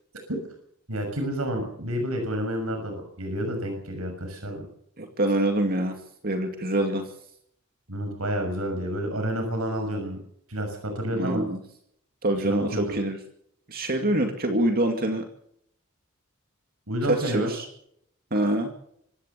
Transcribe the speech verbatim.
Ya kimi zaman Beyblade oynamayanlar da geliyor da denk geliyor arkadaşlar da. Yok ben oynadım ya. Beyblade güzeldi. Evet, bayağı güzel diye. Böyle arena falan alıyordun. Plastik hatırlıyorsun değil mi? Ha, tabii canım o çok Jantıyordu. iyidir. Biz şeyde oynuyorduk ya uydu anteni Uydu ters anteni mi? çevir. Ha.